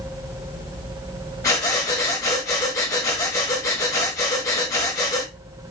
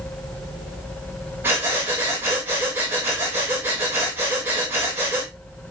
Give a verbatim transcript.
(no speech)